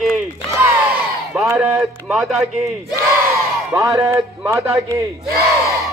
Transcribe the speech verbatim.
की भारत माता की भारत माता की